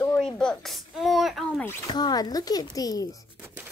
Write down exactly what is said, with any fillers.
storybooks more. Oh my god, look at these.